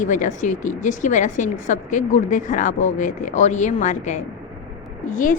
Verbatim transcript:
की वजह से हुई थी, जिसकी वजह से इन सबके गुर्दे ख़राब हो गए थे और ये मर गए। ये